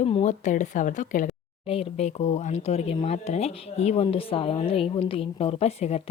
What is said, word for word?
ಮೂವತ್ತೆರಡು ಸಾವಿರದ ಕೆಳಗಡೆ ಇರಬೇಕು ಅಂಥವ್ರಿಗೆ ಮಾತ್ರ ಈ ಒಂದು ಸಾ ಅಂದರೆ ಈ ಒಂದು ಎಂಟುನೂರು ರೂಪಾಯಿ ಸಿಗುತ್ತೆ.